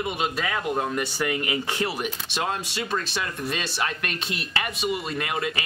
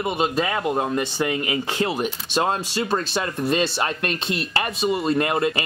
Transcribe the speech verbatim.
able to dabble on this thing and killed it. So I'm super excited for this. I think he absolutely nailed it.